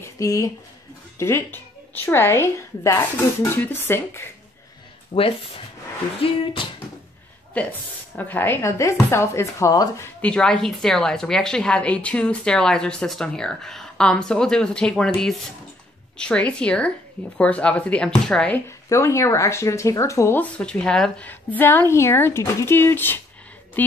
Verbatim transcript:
the tray that goes into the sink with this. Okay, now this itself is called the dry heat sterilizer. We actually have a two sterilizer system here. Um, so what we'll do is we'll take one of these trays here, of course, obviously the empty tray. Go in here, we're actually going to take our tools, which we have down here. Do do do do.